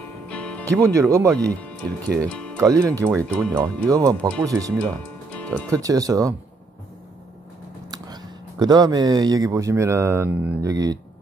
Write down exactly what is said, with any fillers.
기본적으로 음악이 이렇게 깔리는 경우가 있더군요. 이 음악은 바꿀 수 있습니다. 자, 터치해서 그 다음에 여기 보시면은 여기